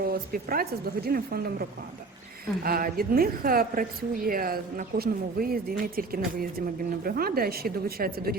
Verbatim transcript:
співпрацю з благодійним фондом Рокада. Uh-huh. Від них працює на кожному виїзді, і не тільки на виїзді мобільна бригада, а ще долучається до